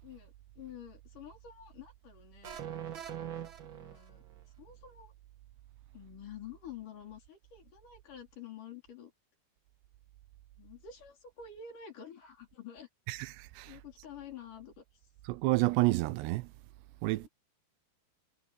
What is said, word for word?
うん、うん、そもそもなんだろうね。そもそも、うん、いや、どうなんだろう。まあ、最近行かないからっていうのもあるけど、私はそこ言えないからな。英語汚いなとか。そこはジャパニーズなんだね。俺